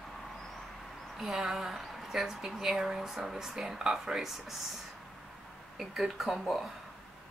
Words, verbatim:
Yeah, because big earrings obviously and off-race is a good combo.